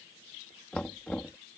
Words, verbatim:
(no speech)